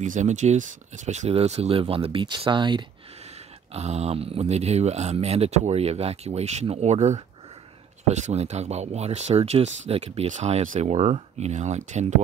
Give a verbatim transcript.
these images, especially those who live on the beach side, um, when they do a mandatory evacuation order, especially when they talk about water surges that could be as high as they were, you know, like ten, twelve